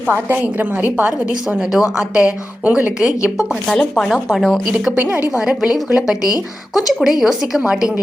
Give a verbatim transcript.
பார்த்தேங்கிற மாதிரி பார்வதி சொன்னதும், அத்தை உங்களுக்கு எப்போ பார்த்தாலும் பணம் பணம் இதுக்கு பின்னாடி வர விளைவுகளை பற்றி கொஞ்சம் கூட யோசிக்க மாட்டீங்களா?